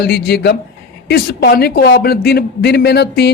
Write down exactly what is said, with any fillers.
लीजिएगा। इस पानी को आपने दिन दिन में ना तीन